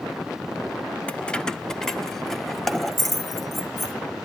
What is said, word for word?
(no speech)